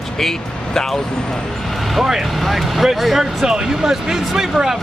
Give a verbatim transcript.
eight thousand tons. How are you? Hi. Rich Kurtzel, you must be the sweeper operator.